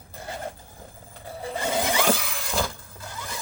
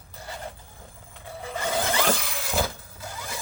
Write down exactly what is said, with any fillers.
(no speech)